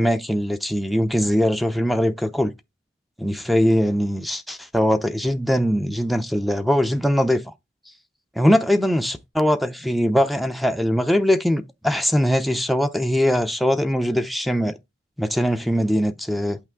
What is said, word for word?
الأماكن التي يمكن زيارتها في المغرب ككل. يعني فهي يعني شواطئ جدا جدا خلابة وجدا نظيفة. هناك أيضا شواطئ في باقي أنحاء المغرب، لكن أحسن هذه الشواطئ هي الشواطئ الموجودة في الشمال، مثلا في مدينة